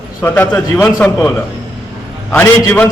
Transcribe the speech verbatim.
स्वतःचं जीवन संपवलं आणि जीवन